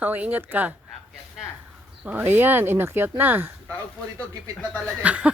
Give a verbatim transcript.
Oh, ingat ka. Akyat na. Oh, ayan, inakyat na. Tawag po dito, gipit na talaga.